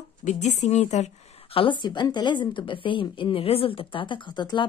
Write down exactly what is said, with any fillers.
بالديسيمتر. خلاص يبقى انت لازم تبقى فاهم ان الريزلت بتاعتك هتطلع